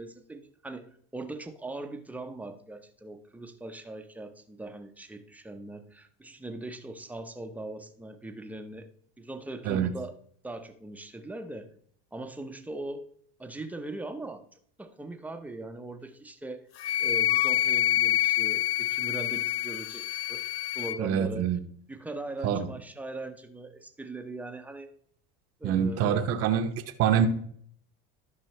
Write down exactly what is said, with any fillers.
Hani orada çok ağır bir dram vardı gerçekten o Kıbrıs Barış Harekatı'nda hani şehit düşenler. Üstüne bir de işte o sağ sol davasında birbirlerini İzon Evet. Televizyon'da daha çok bunu işlediler de ama sonuçta o acıyı da veriyor ama çok da komik abi yani oradaki işte e, Vizontele'nin gelişi, Zeki Müren'de bizi görecek Evet, sloganları, evet. yukarı ayrancı mı Ta- aşağı ayrancı mı esprileri yani hani e, yani Tarık Akan'ın kütüphane